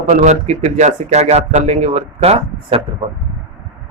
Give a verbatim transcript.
वर्ग की त्रिज्या से क्या ज्ञात कर लेंगे, वर्ग का क्षेत्रफल।